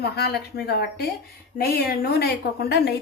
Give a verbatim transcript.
మహాలక్ష్మి కాబట్టి నెయ్యి నూనె వేయకోకుండా నెయ్యి